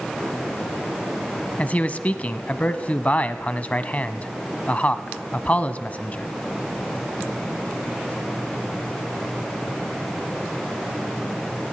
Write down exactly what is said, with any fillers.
As he was speaking, a bird flew by upon his right hand, a hawk, Apollo's messenger.